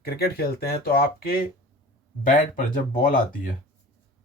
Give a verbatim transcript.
cricket खेलते हैं तो आपके बैट पर जब बॉल आती है